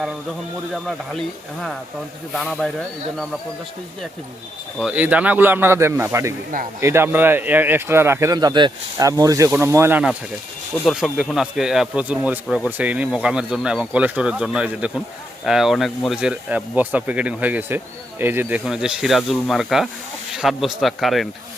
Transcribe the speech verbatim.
আর যখন মরিচ আমরা ঢালি হ্যাঁ তখন কিছু দানা বাইর হয়, এই জন্য আমরা পঞ্চাশ কেজি এক কেজি দিচ্ছি। ও এই দানাগুলো আপনারা দেন না পাটিকে? না, এটা আপনারা এক্সট্রা রাখে দেন যাতে মরিচে কোনো ময়লা না থাকে। তো দর্শক দেখুন আজকে প্রচুর মরিচ ক্রয় করছে ইনি মোকামের জন্য এবং কোলেস্টোরের জন্য। এই যে দেখুন অনেক মরিচের বস্তা প্যাকেটিং হয়ে গেছে। এই যে দেখুন এই যে সিরাজুল মার্কা সাত বস্তা কারেন্ট